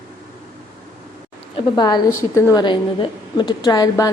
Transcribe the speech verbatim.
അപ്പോൾ balance sheet എന്ന് പറയുന്നത് മറ്റേ ട്രയൽ ബാലൻസ്